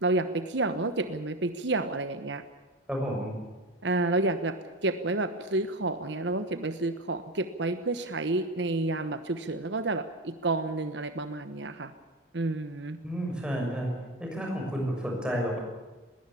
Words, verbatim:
เราอยากไปเที่ยว เราก็เก็บเงินไว้ไปเที่ยว อะไรอย่างเงี้ย ครับผม อา เราอยากแบบเก็บไว้แบบซื้อของ อย่างเงี้ย เราก็เก็บไว้ซื้อของ เก็บไว้เพื่อใช้ในยามแบบฉุกเฉิน แล้วก็จะแบบอีกกองหนึ่ง อะไรประมาณเนี้ยค่ะ อือฮึ อืม ใช่ ๆ เอ๊ะ ถ้าของคุณแบบสนใจแบบ